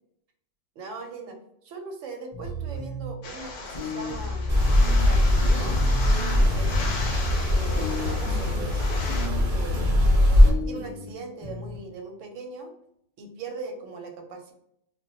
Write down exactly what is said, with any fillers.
No, linda. Yo no sé, después estuve viendo una que se llama tiene un accidente de muy, de muy pequeño y pierde como la capacidad